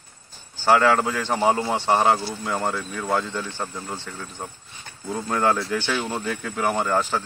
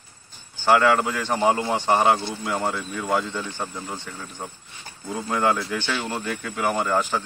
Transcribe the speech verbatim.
साढ़े आठ बजे ऐसा मालूम हुआ सहारा ग्रुप में हमारे मीर वाजिद अली साहब जनरल सेक्रेटरी साहब ग्रुप में डाले। जैसे ही उन्होंने देख के फिर हमारे आस्था